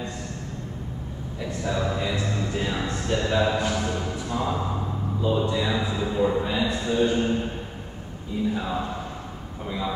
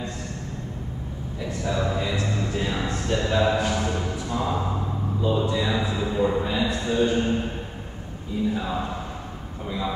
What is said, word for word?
Exhale, hands come down. Step back one foot at a time. Lower down for the more advanced version. Inhale, coming up.